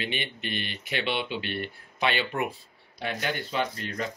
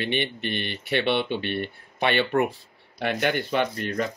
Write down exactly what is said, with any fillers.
We need the cable to be fireproof, and that is what we